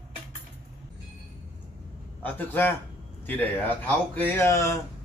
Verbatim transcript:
À, thực ra thì để tháo cái